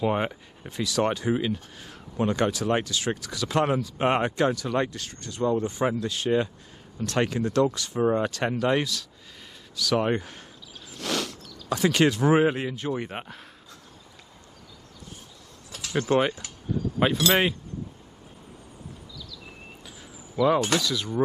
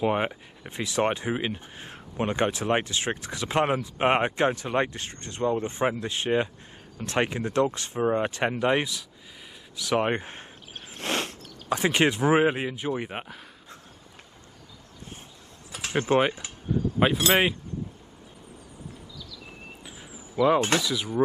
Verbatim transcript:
quiet if he started hooting when I go to Lake District, because I plan on uh, going to Lake District as well with a friend this year and taking the dogs for uh, ten days. So I think he'd really enjoy that. Good boy. Wait for me. Wow, this is really